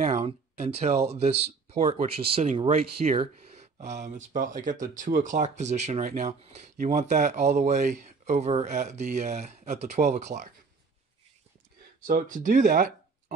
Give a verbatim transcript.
down until this port, which is sitting right here, um, it's about like at the two o'clock position right now. You want that all the way over at the uh, at the twelve o'clock. So to do that,